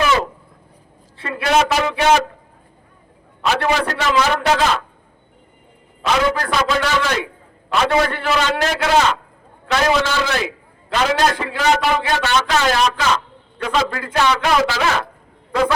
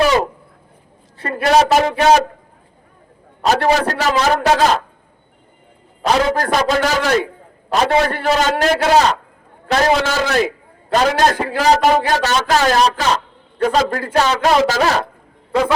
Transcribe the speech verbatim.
शिंदखेडा तालुक्यात आदिवासींना मारून टाका, आरोपी सापडणार नाही, आदिवासींवर अन्याय करा, काही होणार नाही. कारण या शिंदखेडा तालुक्यात आका आहे, आका जसा बीडचा आका होता ना,